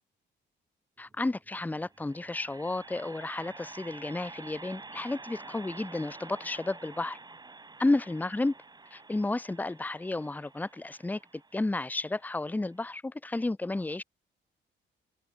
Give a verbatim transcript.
عندك في حملات تنظيف الشواطئ ورحلات الصيد الجماعي في اليابان، الحاجات دي بتقوي جدا ارتباط الشباب بالبحر. أما في المغرب، المواسم بقى البحرية ومهرجانات الأسماك بتجمع الشباب حوالين البحر وبتخليهم كمان يعيشوا.